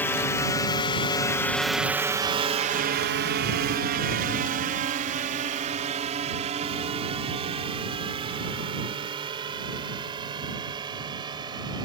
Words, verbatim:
(no speech)